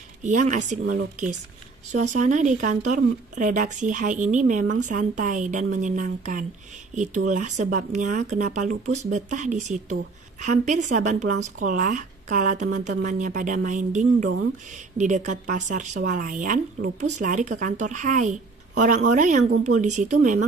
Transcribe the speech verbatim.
yang asik melukis. Suasana di kantor redaksi Hai ini memang santai dan menyenangkan. Itulah sebabnya kenapa Lupus betah di situ. Hampir saban pulang sekolah, kala teman-temannya pada main dingdong di dekat pasar swalayan, Lupus lari ke kantor Hai. Orang-orang yang kumpul di situ memang